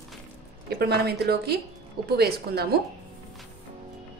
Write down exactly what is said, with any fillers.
ఇప్పుడు మనం ఇందులోకి ఉప్పు వేసుకుందాము.